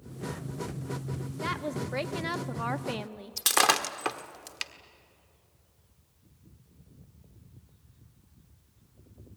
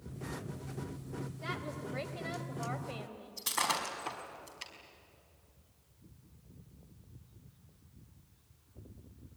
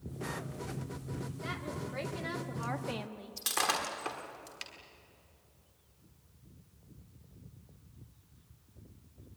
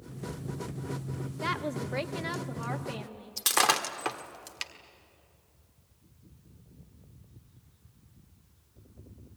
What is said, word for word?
That was the breaking up of our family.